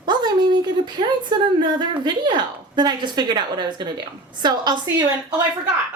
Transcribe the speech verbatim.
well, they may make an appearance in another video. Then I just figured out what I was gonna do. So I'll see you in, oh, I forgot.